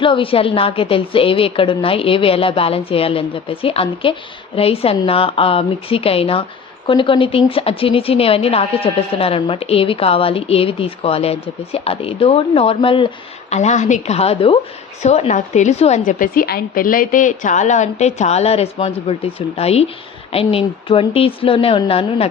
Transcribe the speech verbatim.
ఇంట్లో విషయాలు నాకే తెలుసు, ఏవి ఎక్కడున్నాయి, ఏవి ఎలా బ్యాలెన్స్ చేయాలి అని చెప్పేసి. అందుకే రైస్ అన్నా మిక్సీకైనా కొన్ని కొన్ని థింగ్స్ చిన్న చిన్నవన్నీ నాకే చెప్పేస్తున్నారనమాట, ఏవి కావాలి ఏవి తీసుకోవాలి అని చెప్పేసి. అదేదో నార్మల్ అలా అని కాదు, సో నాకు తెలుసు అని చెప్పేసి. అండ్ పెళ్ళైతే చాలా అంటే చాలా రెస్పాన్సిబిలిటీస్ ఉంటాయి. అండ్ నేను ట్వంటీస్లోనే ఉన్నాను. నాకు